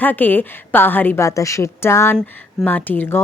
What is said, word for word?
থাকে পাহাড়ি বাতাসের টান, মাটির